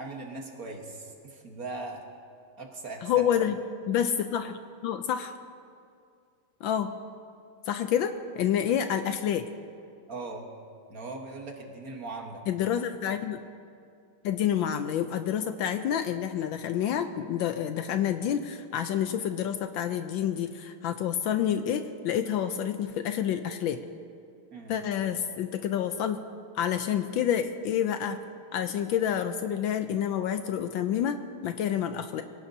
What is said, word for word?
عامل الناس كويس ده اقصى احساس. هو ده بس صح. هو صح. اه صح كده ان ايه على الاخلاق. اه ان هو بيقول لك الدين المعامله. الدراسه بتاعتنا الدين المعامله، يبقى الدراسه بتاعتنا اللي احنا دخلناها د- دخلنا الدين عشان نشوف الدراسه بتاعت الدين دي هتوصلني لايه، لقيتها وصلتني في الاخر للاخلاق. مم. بس انت كده وصلت. علشان كده ايه بقى، علشان كده رسول الله قال انما بعثت لاتمم مكارم الاخلاق.